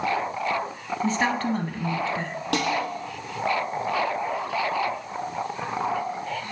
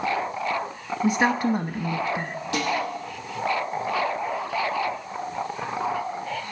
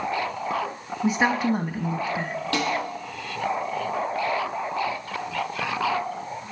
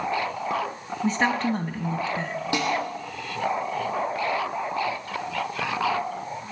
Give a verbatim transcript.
We stopped a moment and looked back.